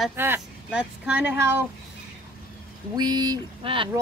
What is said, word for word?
That's, that's kind of how we roll.